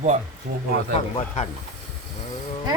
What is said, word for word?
บ่บ่ทันบ่ทัน